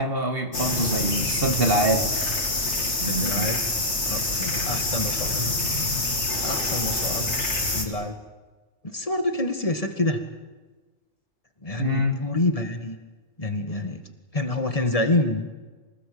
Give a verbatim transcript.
حلوة قوي برضه زي سد العالي. سد العالي احسن مصائب احسن مصائب سد العالي، بس برضه كان ليه سياسات كده يعني مم. مريبة، يعني يعني يعني كان هو كان زعيم